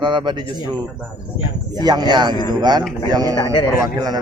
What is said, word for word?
Abadi justru siang, siang, siang ya gitu kan, yang perwakilan